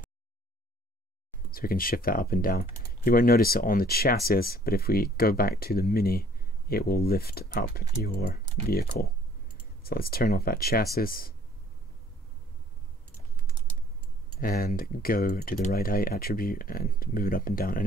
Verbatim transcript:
So we can shift that up and down. You won't notice it on the chassis, but if we go back to the Mini, it will lift up your vehicle. So let's turn off that chassis and go to the ride height attribute and move it up and down. And